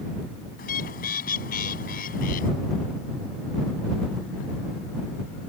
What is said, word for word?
(no speech)